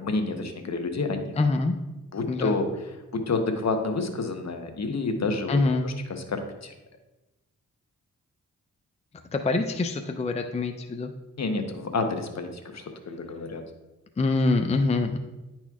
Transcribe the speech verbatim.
мнения, точнее говоря, людей о них. Мгм. Будь Да. то будь то адекватно высказанное или даже вот Мгм. немножечко оскорбительное. Как-то политики что-то говорят, имеете в виду? Не, нет, в адрес политиков что-то когда говорят. М, мгм.